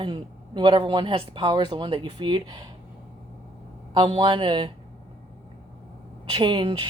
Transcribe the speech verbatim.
and whatever one has the power is the one that you feed. I want to change